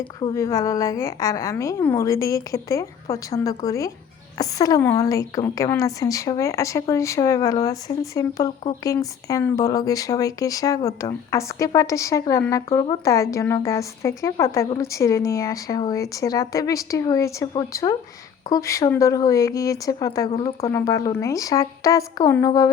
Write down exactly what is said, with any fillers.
খুবই ভালো লাগে আর আমি মুড়ি দিয়ে খেতে পছন্দ করি। আসসালামু আলাইকুম, কেমন আছেন সবাই? আশা করি সবাই ভালো আছেন। সিম্পল কুকিংস অ্যান্ড ব্লগে সবাইকে স্বাগতম। আজকে পাটের শাক রান্না করব, তার জন্য গাছ থেকে পাতাগুলো ছিঁড়ে নিয়ে আসা হয়েছে। রাতে বৃষ্টি হয়েছে প্রচুর, খুব সুন্দর হয়ে গিয়েছে পাতাগুলো, কোনো ভালো নেই। শাকটা আজকে অন্যভাবে